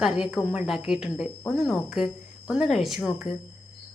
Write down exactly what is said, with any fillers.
കറിയൊക്കെ ഉമ്മ ഉണ്ടാക്കിയിട്ടുണ്ട്, ഒന്ന് നോക്ക്, ഒന്ന് കഴിച്ചു നോക്ക്.